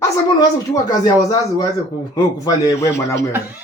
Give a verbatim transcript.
Sasa mbona unaweza kuchukua kazi ya wazazi uanze kufanya wewe mwanamume?